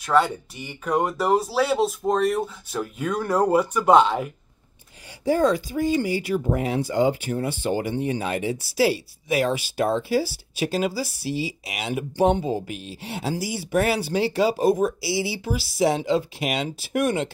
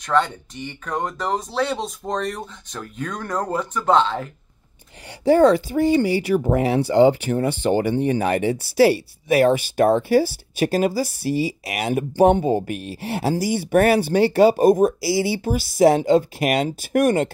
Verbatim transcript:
try to decode those labels for you so you know what to buy. There are three major brands of tuna sold in the United States. They are StarKist, Chicken of the Sea, and Bumblebee. And these brands make up over eighty percent of canned tuna